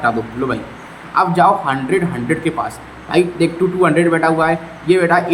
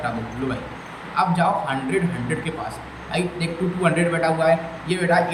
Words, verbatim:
बता दो। लो भाई अब जाओ हंड्रेड हंड्रेड के पास, भाई देख टू टू हंड्रेड बैठा हुआ है, ये बेटा